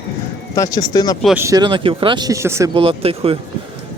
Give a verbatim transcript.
Та частина площі Ринок і в кращі часи була тихою.